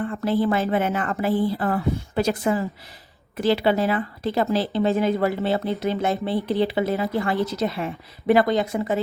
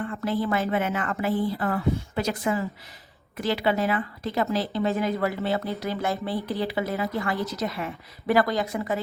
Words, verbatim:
अपने ही माइंड में रहना, अपना ही प्रोजेक्शन क्रिएट कर लेना, ठीक है, अपने इमेजिनरी वर्ल्ड में, अपनी ड्रीम लाइफ में ही क्रिएट कर लेना कि हाँ ये चीज़ें हैं, बिना कोई एक्शन करे